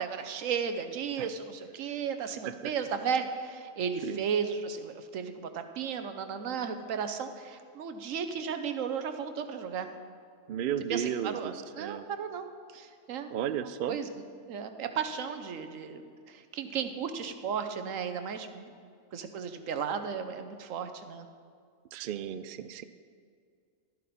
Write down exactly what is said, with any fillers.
agora chega disso, não sei o quê, tá acima do peso, tá velho. Ele Sim. fez os procedi teve que botar pino, nã-nã-nã, recuperação. No dia que já melhorou, já voltou pra jogar. Meu Você pensa que Deus parou? do Não, céu. parou não. É, Olha uma só. coisa é é paixão de de quem quem curte esporte, né, ainda mais com essa coisa de pelada é é muito forte, né. Sim, sim, sim.